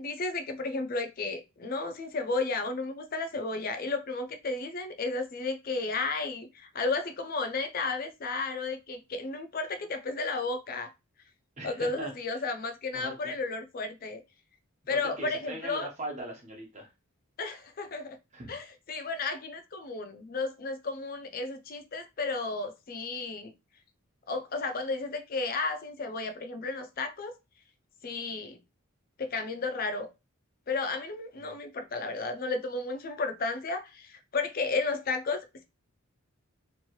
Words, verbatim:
Dices de que, por ejemplo, de que no, sin cebolla o no me gusta la cebolla, y lo primero que te dicen es así de que, ay, algo así como nadie te va a besar, o de que, que no importa que te apeste la boca, o cosas así, o sea, más que nada por el Importa, olor fuerte. importa Pero, que por se traigan la ejemplo, falda la señorita. sí, bueno, aquí no es común, no, es- no es común esos chistes, pero sí, o, o sea, cuando dices de que, ah, sin cebolla, por ejemplo, en los tacos, sí, te cambia viendo raro. Pero a mí no, no me importa, la verdad, no le tomo mucha importancia, porque en los tacos